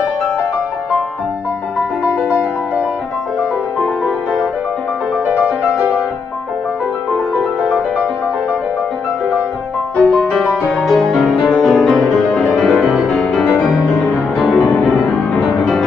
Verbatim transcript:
(no speech)